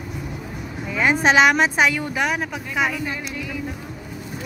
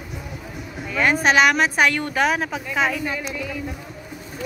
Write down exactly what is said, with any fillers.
Ayan, salamat sa ayuda na pagkain natin.